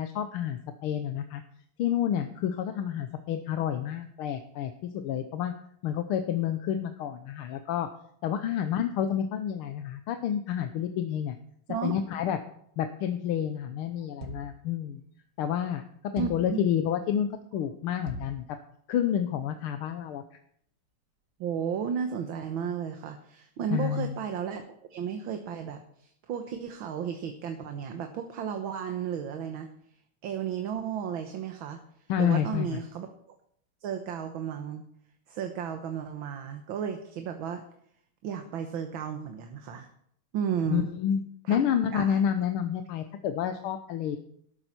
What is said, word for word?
ชอบอาหารสเปนอะนะคะที่นู่นเนี่ยคือเขาจะทำอาหารสเปนอร่อยมากแปลกแปลกที่สุดเลยเพราะว่าเหมือนเขาเคยเป็นเมืองขึ้นมาก่อนนะคะแล้วก็แต่ว่าอาหารบ้านเขาจะไม่ค่อยมีอะไรนะคะถ้าเป็นอาหารฟิลิปปินส์เองเนี่ยจะเป็นคล้ายๆแบบแบบเพลนเพลนนะคะไม่มีอะไรมากอืมแต่ว่าก็เป็นตัวเลือกที่ดีเพราะว่าที่นู่นก็ถูกมากเหมือนกันเหมือนกับครึ่งหนึ่งของราคาบ้านเราอะค่ะโหน่าสนใจมากเลยค่ะเหมือนใช่โบเคยไปแล้วแหละแต่ยังไม่เคยไปแบบพวกที่เขาฮิตๆกันตอนเนี้ยแบบพวกพาราวันหรืออะไรนะเอลนีโนอะไรใช่ไหมคะใช่หรือว่าตอนนี้ใช่ค่ะเขาแบบเซอร์เกากำลังเซอร์เกากำลังมาก็เลยคิดแบบว่าอยากไปเซอร์เกาเหมือนกันค่ะอืมอืมแนะถ้ามีโอนำนะคะแนะกาส นำแนะนำให้ไปถ้าเกิดว่าชอบทะเล